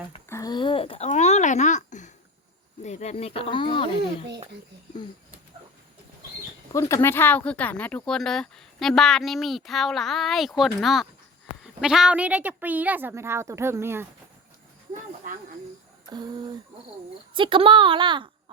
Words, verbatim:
เอออ๋ออะไรเนาะเดี๋ยวแบบนี้ก็อ๋ออะไรเดี๋ยวพุ่นกับแม่เท่าคือกันนะทุกคนเลยในบ้านนี่มีเท่าหลายคนเนาะแม่เท่านี่ได้จักปีแล้วสิแม่เท่าตัวเทิงเนี่ยเออจิกกระหม้อล่ะ